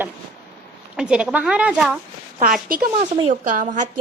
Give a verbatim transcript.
జనక మహారాజా కార్తీక మాసము యొక్క మహత్యం